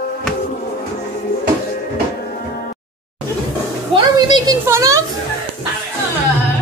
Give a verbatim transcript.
What are we making fun of?